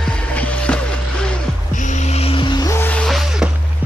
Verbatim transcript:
(no speech)